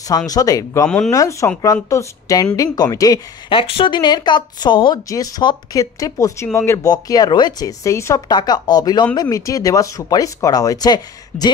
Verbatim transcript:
সাংসদের গ্রামোন্নয়ন সংক্রান্ত standing committee একশো দিনের কাজ সহ যে সব ক্ষেত্রে পশ্চিমবঙ্গের বকেয়া রয়েছে সেই সব টাকা অবিলম্বে মিটিয়ে দেওয়ার সুপারিশ করা হয়েছে। যে